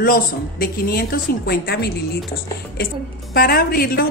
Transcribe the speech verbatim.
Lawson de quinientos cincuenta mililitros. Para abrirlo